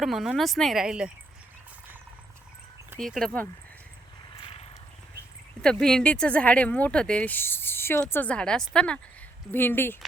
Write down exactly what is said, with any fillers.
म्हणूनच नाही राहिलं. इकडं पण इथं भेंडीचं झाड आहे मोठं, ते शोचं झाड असतं ना भेंडी,